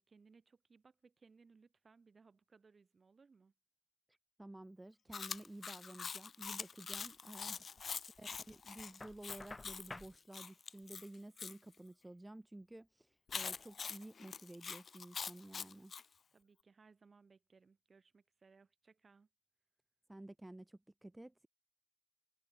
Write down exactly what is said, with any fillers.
Kendine çok iyi bak ve kendini lütfen bir daha bu kadar üzme, olur mu? Tamamdır. Kendime iyi davranacağım, iyi bakacağım. Eee, ve, hani, duygusal olarak böyle bir boşluğa düştüğümde de yine senin kapını çalacağım. Çünkü, eee, çok iyi motive ediyorsun insanı yani. Tabii ki her zaman beklerim. Görüşmek üzere, hoşça kal. Sen de kendine çok dikkat et.